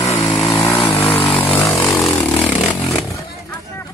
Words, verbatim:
(no speech)